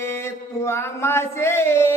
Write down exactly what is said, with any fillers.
तू आम्हाचे